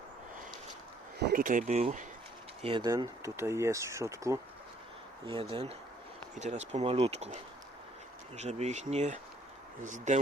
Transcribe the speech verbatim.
Tutaj był jeden, tutaj jest w środku jeden i teraz pomalutku, żeby ich nie zdjąć.